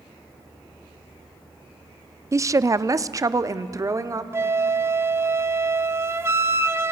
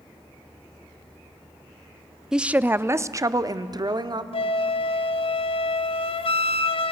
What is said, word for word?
He should have less trouble in throwing up.